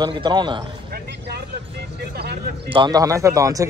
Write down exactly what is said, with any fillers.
कितना होना है? दान दहाना है, फिर दान से